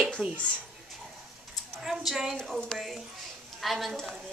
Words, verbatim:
Please. I'm Jane Obey. I'm Antonia.